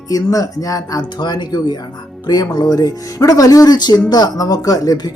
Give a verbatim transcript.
ഇന്ന് ഞാൻ അധ്വാനിക്കുകയാണ്. പ്രിയമുള്ളവരെ, ഇവിടെ വലിയൊരു ചിന്ത നമുക്ക് ലഭിക്കും.